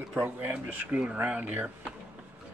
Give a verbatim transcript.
program, just screwing around here.